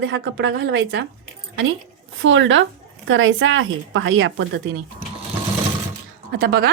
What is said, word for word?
हा कपडा घालवायचा आणि फोल्ड करायचा आहे. पहा या पद्धतीने. आता बघा